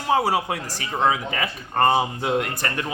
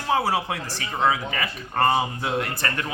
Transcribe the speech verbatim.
why we're not playing the secret rare in the deck, um, the intended one.